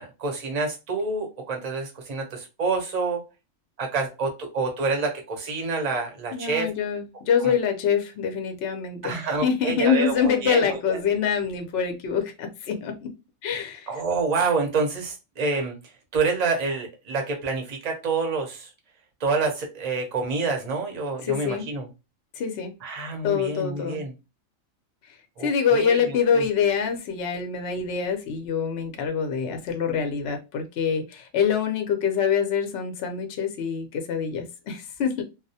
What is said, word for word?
¿Cocinas tú o cuántas veces cocina tu esposo? Acá o tú o tú eres la que cocina, la la No, chef, yo ¿o yo soy cómo? la chef, definitivamente. Ah, okey, ya No veo, se muy mete a bien, la muy bien. cocina ni por equivocación. Oh, guau, entonces, em, tú eres la el la que planifica todos los todas las, eh, comidas, ¿no? Yo Sí, yo me sí. imagino. Sí, sí. Ah, muy Todo, bien, todo, muy todo. bien. Sí, digo, yo Okey, le muy pido bien. ideas y ya él me da ideas y yo me encargo de hacerlo realidad, porque él lo único que sabe hacer son sándwiches y quesadillas.